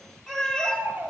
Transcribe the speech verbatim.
(no speech)